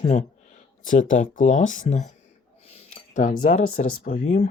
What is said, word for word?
Ну, це так класно. Так, зараз розповім